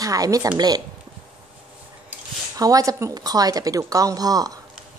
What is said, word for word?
ถ่ายไม่สำเร็จเพราะว่าจะคอยจะไปดูกล้องพ่อ